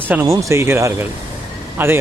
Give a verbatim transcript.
விமர்சனமும் செய்கிறார்கள். அதை